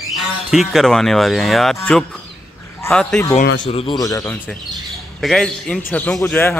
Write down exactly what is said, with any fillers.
ठीक करवाने वाले हैं। यार चुप, आते ही बोलना शुरू, दूर हो जाता हूँ इनसे। तो गाइस इन छतों को जो है